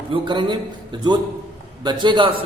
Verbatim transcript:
उपयोग करेंगे। जो बचेगा